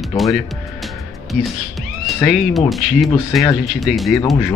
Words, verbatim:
vitória. E sem motivo, sem a gente entender, não joga.